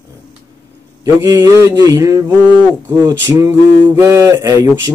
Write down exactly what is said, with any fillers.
여기에 이제 일부 그 진급의 욕심